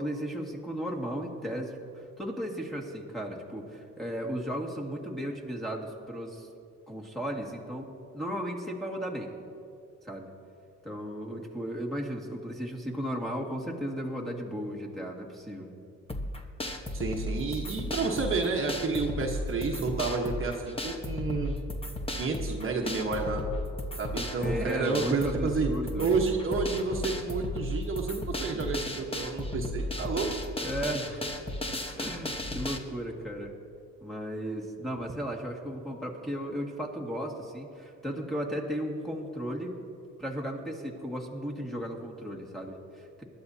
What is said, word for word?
PlayStation cinco normal, em tese. Tipo, todo PlayStation é assim, cara. Tipo, é, os jogos são muito bem otimizados pros consoles, então normalmente sempre vai rodar bem, sabe? Então, tipo, eu imagino, o PlayStation cinco normal com certeza deve rodar de boa o G T A, não é possível. Sim, sim. E, e pra você ver, né? Aquele um P S três voltava G T A cinco com quinhentos megas de memória RAM. Sabe? Então, é, é uma coisa tipo assim, hoje, hoje você com oito gigas você não consegue jogar esse jogo no P C, tá louco? É, que loucura, cara. Mas, não, mas relaxa, eu acho que eu vou comprar porque eu, eu de fato gosto, assim. Tanto que eu até tenho um controle pra jogar no P C, porque eu gosto muito de jogar no controle, sabe?